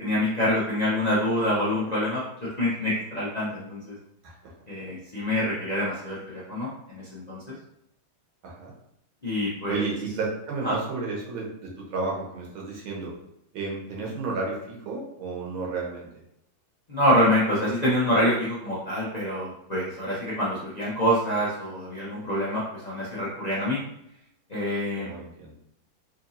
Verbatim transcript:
tenía mi carro, tenía alguna duda o algún problema, pues yo también tenía que estar al tanto. Entonces, eh, sí me requería demasiado el teléfono en ese entonces. Y Oye, y pues platícame más ajá. sobre eso de de tu trabajo que me estás diciendo, em, ¿tenías un horario fijo o no realmente? No, realmente, o sea, sí tenía un horario fijo como tal, pero, pues, ahora sí que cuando surgían cosas o había algún problema, pues, aún así recurrían a mí. Eh Oh, entiendo.